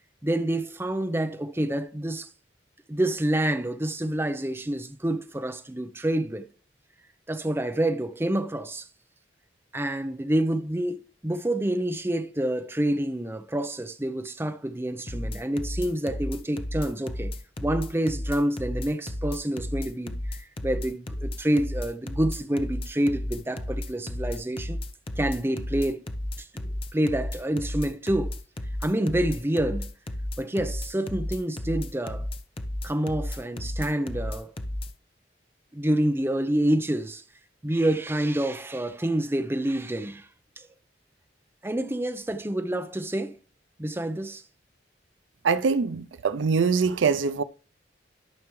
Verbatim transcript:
Then they found that, okay, that this this land or this civilization is good for us to do trade with. That's what I read or came across. And they would be, before they initiate the trading uh, process, they would start with the instrument, and it seems that they would take turns. Okay, one plays drums, then the next person who's going to be where the uh, trades uh, the goods are going to be traded with that particular civilization, can they play play that uh, instrument too? I mean, very weird. But yes, certain things did uh, come off and stand uh, during the early ages. Weird kind of uh, things they believed in. Anything else that you would love to say beside this? I think uh, music has evolved